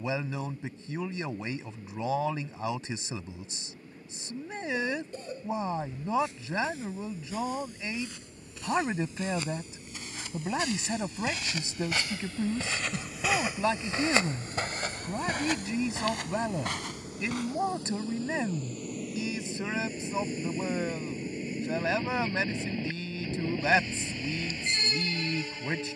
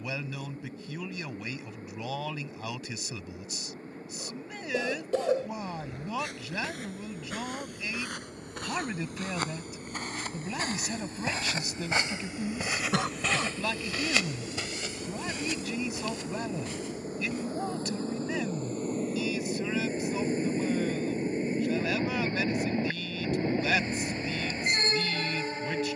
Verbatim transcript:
well-known peculiar way of drawling out his syllables. Smith? Why, not General John A. Horrid affair that. The bloody set of wretches, those kick-a-poos, fought like a hero. Prodigies of valor, immortal renown. Ye syrups of the world, shall ever medicine thee to that sweet sleep which